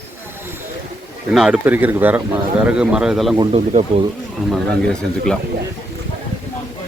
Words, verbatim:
இன்னும் அடுப்பெரிக்கிறதுக்கு விற விறகு மரம் இதெல்லாம் கொண்டு வந்துட்டால் போதும், நம்ம அதெல்லாம் அங்கேயே செஞ்சுக்கலாம்.